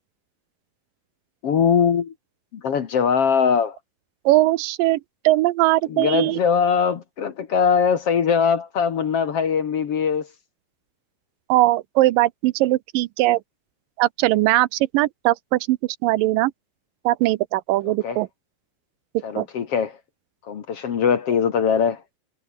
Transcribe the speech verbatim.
ओह! गलत जवाब। Oh shit! मैं हार गलत गई। जवाब कृतिका, सही जवाब था मुन्ना भाई एमबीबीएस। ओह! कोई बात नहीं, चलो ठीक है। अब चलो मैं आपसे इतना टफ क्वेश्चन पूछने वाली हूँ ना, कि आप नहीं बता पाओगे। ओके, रुको, चलो रुको। ठीक है। कंपटीशन जो है तेज होता जा रहा है।